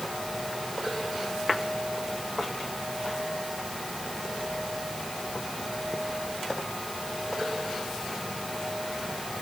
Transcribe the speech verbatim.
(no speech)